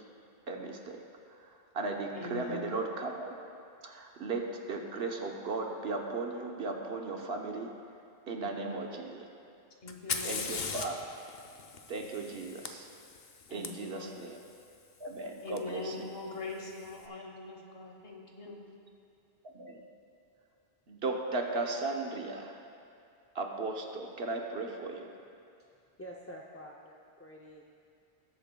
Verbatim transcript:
a mistake. And I declare, may the Lord come. Let the grace of God be upon you, be upon your family, in the name of Jesus. Thank you, Thank you Father. Thank you, Jesus. In Jesus' name. Amen. Amen. God bless you. More grace, more oil of God. Thank you. Amen. Doctor Cassandra Apostle, can I pray for you? Yes, sir, Prophet. Great evening.